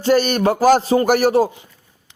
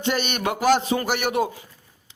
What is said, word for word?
છે એ બકવાસ શું કર્યો તો